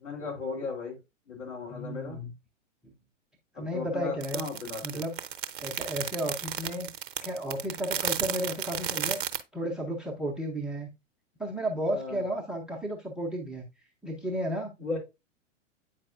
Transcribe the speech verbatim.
मैंने कहा हो गया भाई, जितना होना था मेरा। नहीं पता है क्या है, मतलब ऐसे ऐसे ऑफिस में, खैर ऑफिस का तो कल्चर मेरे ऐसे काफ़ी सही है, थोड़े सब लोग सपोर्टिव भी हैं, बस मेरा बॉस के अलावा काफ़ी लोग सपोर्टिव भी हैं, लेकिन ये है ना